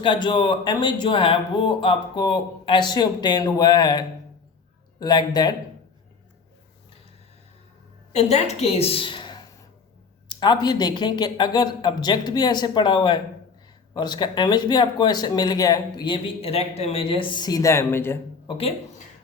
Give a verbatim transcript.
का जो इमेज जो है वो आपको ऐसे ऑब्टेन हुआ है like that. In that case आप ये देखें कि अगर ऑब्जेक्ट भी ऐसे पड़ा हुआ है और उसका इमेज भी आपको ऐसे मिल गया है तो ये भी इरेक्ट इमेज है, सीधा इमेज है। ओके,